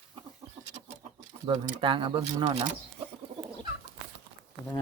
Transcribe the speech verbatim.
เบิ่งต่างๆเอาเบิ่งข้างนอกเนาะ